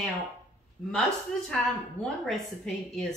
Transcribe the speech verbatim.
Now, most of the time, one recipe is